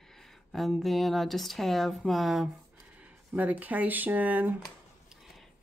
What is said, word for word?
And then I just have my medication